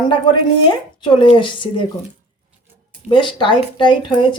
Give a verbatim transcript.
ঠান্ডা করে নিয়ে চলে এসেছি। দেখুন বেশ টাইট টাইট হয়েছে।